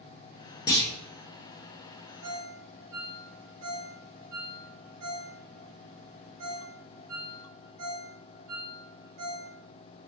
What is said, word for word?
(no speech)